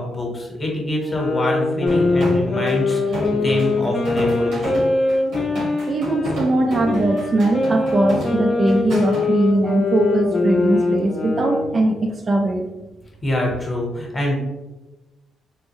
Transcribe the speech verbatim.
books. It gives a warm feeling and reminds them of memories. Ebooks do not have that smell, of course, but they give a clean and focused reading space without any extra weight. Yeah, true. And